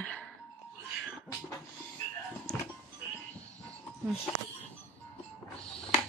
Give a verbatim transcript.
Hmm.